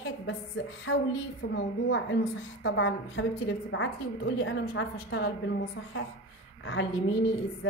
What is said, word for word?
نجاحك، بس حاولي في موضوع المصحح. طبعا حبيبتي اللي بتبعت لي وبتقول لي انا مش عارفه اشتغل بالمصحح، علميني ازاي